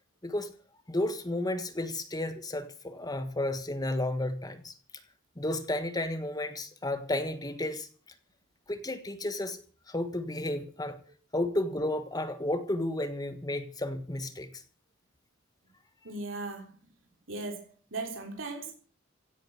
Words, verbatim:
because those moments will stay such for, uh, for us in a longer times. Those tiny tiny moments are tiny details quickly teaches us how to behave or how to grow up or what to do when we make some mistakes. Yeah, yes, that sometimes